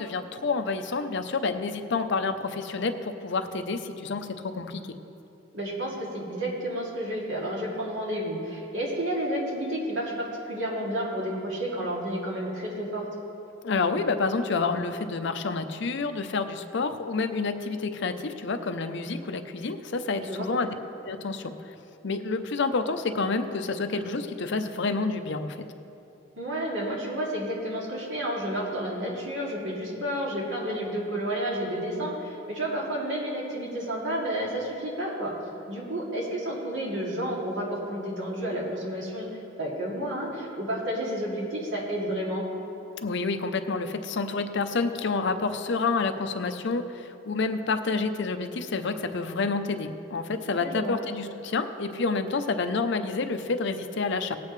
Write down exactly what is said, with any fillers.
devient trop envahissante, bien sûr, bah, n'hésite pas à en parler à un professionnel pour pouvoir t'aider si tu sens que c'est trop compliqué. Ben, je pense que c'est exactement ce que je vais faire, hein, je vais prendre rendez-vous. Et est-ce qu'il y a des activités qui marchent particulièrement bien pour décrocher quand l'envie est quand même très très forte? Alors oui, bah, par exemple, tu vas avoir le fait de marcher en nature, de faire du sport ou même une activité créative, tu vois, comme la musique ou la cuisine. Ça, ça aide Tu souvent à vois? développer l'attention. Mais le plus important, c'est quand même que ça soit quelque chose qui te fasse vraiment du bien, en fait. Ouais, ben moi tu vois, c'est exactement ce que je fais, hein. Je marche dans la nature, je fais du sport, j'ai plein de livres de coloriage et de dessin. Mais tu vois, parfois même une activité sympa, ben, ça suffit pas quoi. Du coup, est-ce que s'entourer de gens au rapport plus détendu à la consommation, pas que moi, hein, ou partager ses objectifs, ça aide vraiment? Oui, oui, complètement. Le fait de s'entourer de personnes qui ont un rapport serein à la consommation ou même partager tes objectifs, c'est vrai que ça peut vraiment t'aider. En fait, ça va D'accord. t'apporter du soutien et puis en même temps, ça va normaliser le fait de résister à l'achat.